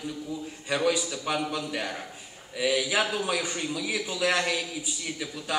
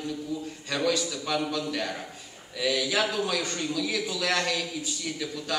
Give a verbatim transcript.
Герой Степан Бандера. Я думаю, що і мої колеги, і всі депутати